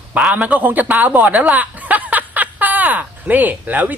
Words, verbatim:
ปลามันก็คงจะตาบอดแล้วล่ะ นี่แล้ววิ